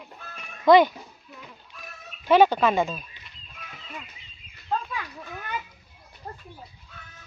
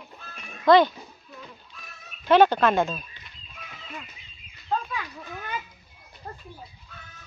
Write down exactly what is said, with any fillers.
होय ठेवला का कांदा धुवून?